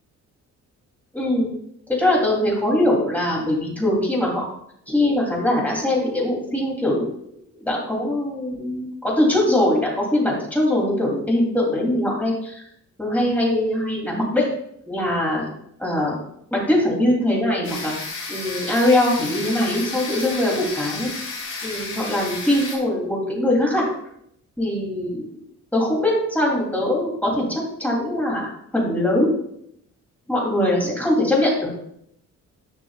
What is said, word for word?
Ừm, thế cho là tớ thấy khó hiểu là bởi vì thường khi mà họ khi mà khán giả đã xem những cái bộ phim kiểu đã có có từ trước rồi, đã có phiên bản từ trước rồi, như kiểu những cái hình tượng đấy thì họ hay hay hay hay là mặc định là ờ, Bạch Tuyết phải như thế này, hoặc là um, Ariel phải như thế này ý. Xong tự dưng là một cái um, họ làm phim xong rồi một cái người khác hẳn, thì tớ không biết sao nhưng mà tớ có thể chắc chắn là phần lớn mọi người là sẽ không thể chấp nhận được.